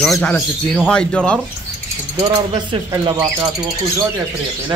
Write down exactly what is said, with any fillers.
زوج على ستين. وهاي الدرر؟ الدرر بس في حلباتات واكو زوج افريقي.